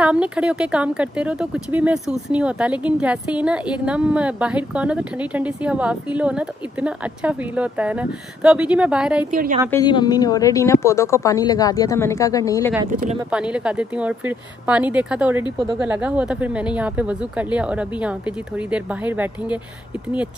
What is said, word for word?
सामने खड़े होके काम करते रहो तो कुछ भी महसूस नहीं होता, लेकिन जैसे ही ना एकदम बाहर को ना तो ठंडी ठंडी सी हवा फील हो ना तो इतना अच्छा फील होता है ना। तो अभी जी मैं बाहर आई थी और यहाँ पे जी मम्मी ने ऑलरेडी ना पौधों को पानी लगा दिया था। मैंने कहा अगर नहीं लगाया तो चलो मैं पानी लगा देती हूँ, और फिर पानी देखा तो ऑलरेडी पौधों का लगा हुआ था। फिर मैंने यहाँ पे वजू कर लिया और अभी यहाँ पे जी थोड़ी देर बाहर बैठेंगे। इतनी अच्छी